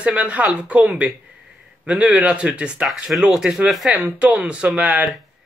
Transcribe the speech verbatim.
med en halv kombi. Men nu är det naturligtvis dags för låttis nummer femton som är